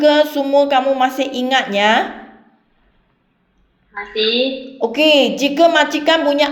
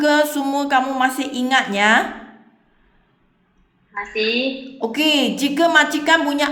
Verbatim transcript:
Ke semua kamu masih ingatnya? Masih. Okey, jika majikan punya